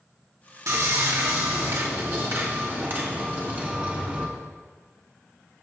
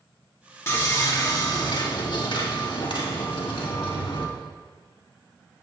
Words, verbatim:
(no speech)